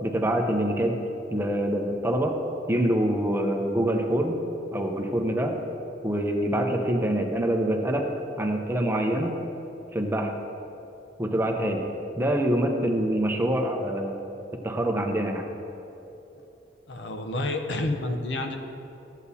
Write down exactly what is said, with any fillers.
بتبعت اللينكات ل- للطلبه يملوا آه، جوجل فورم او الفورم ده، ويبعت لك فيه البيانات. انا ببقى بسالك عن اسئله معينه في البحث وتبعتها لي. ده يمثل مشروع آه، التخرج عندنا يعني. آه والله أنا الدنيا عندي